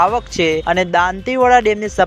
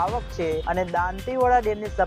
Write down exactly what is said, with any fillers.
આવક છે અને દાંતીવાડા ડેમની